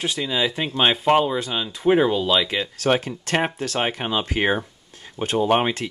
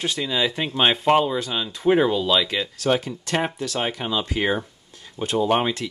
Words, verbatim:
interesting, and I think my followers on Twitter will like it. So I can tap this icon up here, which will allow me to